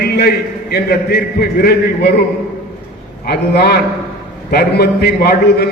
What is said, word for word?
இல்லை என்ற தீர்ப்பு விரைவில் வரும். அதுதான் தர்மத்தின் வாழ்வுதல்.